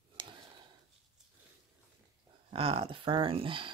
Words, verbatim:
Ah, the fern.